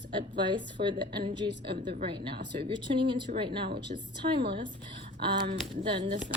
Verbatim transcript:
advice for the energies of the right now. So if you're tuning into right now, which is timeless, um, then this